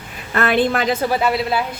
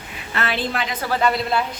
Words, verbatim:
आणि माझ्यासोबत अवेलेबल आहे